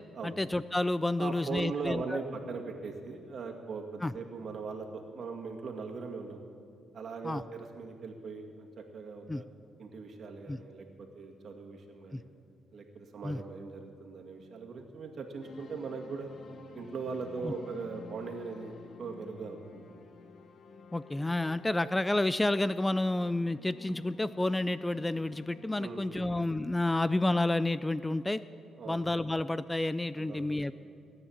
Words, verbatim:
అంటే అవును. చుట్టాలు, ఆ బంధువులు, ఫోన్లు స్నేహితులు అవన్నీ పక్కన పెట్టేసి ఆహ్, కొ ఆ! కొద్దిసేపు మన వాళ్ళతో మనం ఇంట్లో నలుగురమే ఉన్నాం. అలాగా ఆ! టెర్రస్ మీదకెళ్ళిపోయి చక్కగా ఒక హ్మ్. ఇంటి విషయాలు హ్మ్. గాని, లేకపోతే చదువు విషయం హ్మ్. గాని, లేకపోతే హ్మ్. సమాజంలో ఏం జరుగుతుందనే విషయాల గురించి మేము చర్చించుకుంటే మనకు గూడా ఇంట్లో వాళ్ళతో హ్మ్. ఒక బాండింగ్ అనేది ఎక్కువ మెరుగ్గా అవుతుంది. ఓకే. ఆ! అంటే రకరకాల విషయాలు గనుక మనం చర్చించుకుంటే ఫోన్ అనేటువంటి దాన్ని విడిచిపెట్టి మనకు హ్మ్. కొంచెం హ్మ్. ఆహ్, అభిమానాలనేటువంటివి ఉంటాయి. అవును. బంధాలు బలపడతాయి అనేటువంటి మీ అవును.